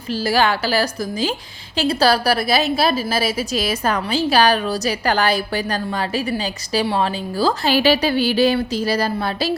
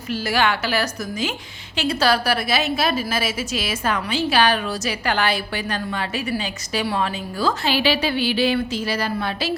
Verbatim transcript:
ఫుల్గా ఆకలేస్తుంది. ఇంక త్వర త్వరగా ఇంకా డిన్నర్ అయితే చేసాము. ఇంకా ఆ రోజు అయితే అలా అయిపోయింది అనమాట. ఇది నెక్స్ట్ డే మార్నింగ్. నైట్ అయితే వీడియో ఏమి తీయలేదనమాట.